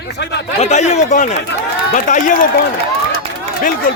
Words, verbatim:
बताइए वो कौन है, बताइए वो कौन है। बिल्कुल